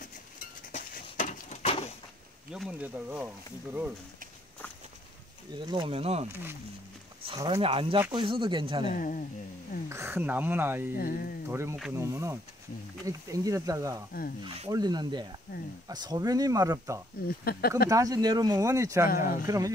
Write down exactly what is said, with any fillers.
이 문제다가 이거를 이렇게 놓으면은 음. 사람이 안 잡고 있어도 괜찮아요. 네. 큰 나무나 이 네. 돌에 묶어 놓으면은 네. 이렇게 당기렸다가 네. 올리는데 네. 아, 소변이 마렵다. 네. 그럼 다시 내려오면 원위치 않냐. 네. 그러면